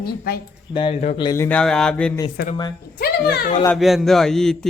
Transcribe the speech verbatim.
ની ભાઈ દાળ ઢોકળી લઈને આવે આ બેન ની શર્મા એક ઓલા બેન જો ઈ